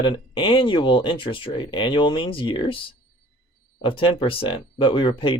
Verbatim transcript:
at an annual interest rate, annual means years, of ten percent, but we were paid